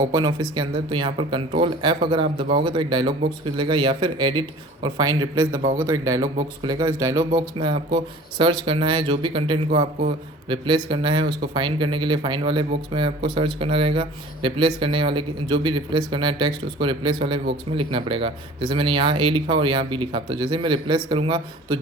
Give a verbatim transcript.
Open office के अंदर, तो यहाँ पर कंट्रोल एफ अगर आप दबाओगे तो एक डायलॉग बॉक्स खुलेगा, या फिर एडिट और फाइंड रिप्लेस दबाओगे तो एक डायलॉग बॉक्स खुलेगा। इस डायलॉग बॉक्स में आपको सर्च करना है, जो भी कंटेंट को आपको रिप्लेस करना है उसको फाइंड करने के लिए फाइंड वाले बॉक्स में आपको सर्च करना रहेगा। रिप्लेस करने वाले जो भी रिप्लेस करना है टेक्स्ट उसको रिप्लेस वाले बॉक्स में लिखना पड़ेगा। जैसे मैंने यहाँ ए लिखा और यहाँ बी लिखा, तो जैसे मैं रिप्लेस करूँगा तो